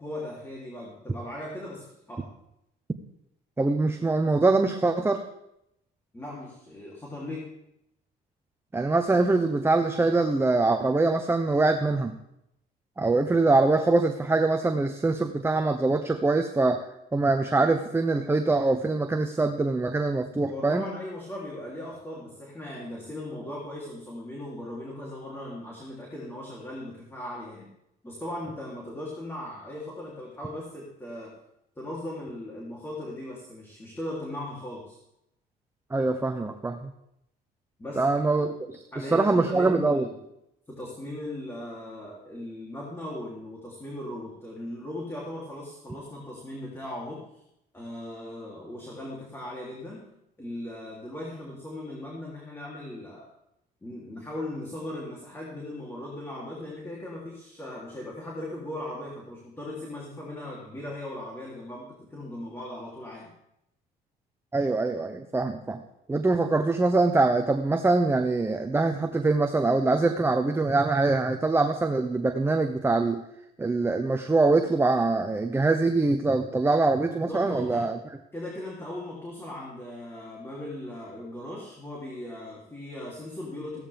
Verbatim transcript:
هو ده هي دي بقى بتبقى معايا كده بس اه. طب مش الموضوع ده مش خطر؟ لا مش خطر ليه؟ يعني مثلا افرض البتاع اللي شايله العربيه مثلا وقعت منها، او افرض العربيه خبطت في حاجه مثلا السنسور بتاعها ما اتظبطش كويس، فهم مش عارف فين الحيطه او فين المكان السد من المكان المفتوح، هو فاهم؟ طبعا اي مشروع بيبقى ليه اخطار، بس احنا يعني دارسين الموضوع كويس ومصممينه ومجربينه كذا مره عشان نتاكد ان هو شغال بكفاءه عاليه يعني. بس طبعا انت ما تقدرش تمنع اي خطر، انت بتحاول بس ت- تنظم ال- المخاطر دي، بس مش مش تقدر تمنعها خالص. ايوه فاهمك فاهمك. بس ده الموضوع- الصراحه حاليا المشروع جامد قوي. حاليا في تصميم ال- المبنى وال- وتصميم الروبوت. الروبوت يعتبر خلاص خلصنا التصميم بتاعه اهو، آه، وشغال بكفاءة عالية جدا. ال- دلوقتي احنا بنصمم المبنى ان احنا نعمل نحاول نصغر المساحات بين الممرات بين العربيات، لان كده كده مفيش مش هيبقى في حد راكب جوه العربيه، فانت مش مضطر تسيب مسافه منها كبيره هي والعربيه اللي جنبها، ممكن تركنهم جنب بعض على طول عادي. ايوه ايوه ايوه فاهمك فاهم. وانتوا ما فكرتوش مثلا تع... طب مثلا يعني ده هيتحط فين مثلا، او اللي عايز يركن عربيته يعني هي... هيطلع مثلا البرنامج بتاع ال- ال- المشروع ويطلب ع- جهاز يجي يطلع يطلع له عربيته بالظبط. مثلا، هو انت ولا؟ كده كده انت اول ما بتوصل عند باب ال- الجراج، هو بي في سنسور بيلقط